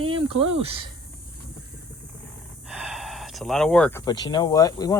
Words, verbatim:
Damn close. It's a lot of work, but you know what? We want